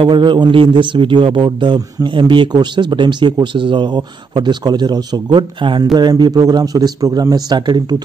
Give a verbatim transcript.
only in this video about the M B A courses, but M C A courses is all, for this college are also good, and the M B A program. So this program has started in two thousand